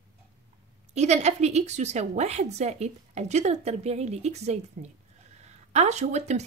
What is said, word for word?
إذا اف لإكس يساوي واحد زائد الجذر التربيعي لإكس زائد اثنين. اش هو التمثيل